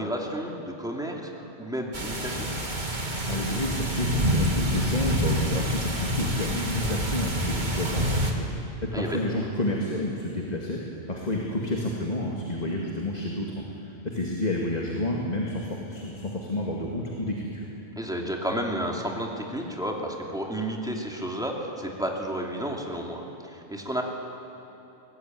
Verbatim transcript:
migration, de commerce ou même d'éducation. Parfois, les gens commerçaient ou se déplaçaient, parfois ils copiaient simplement hein, ce qu'ils voyaient justement chez d'autres. En fait, les idées, elles voyagent loin, même sans, for sans forcément avoir de route ou d'écriture. Et ça veut dire quand même un semblant de technique, tu vois, parce que pour imiter ces choses-là, c'est pas toujours évident selon moi. Et ce qu'on a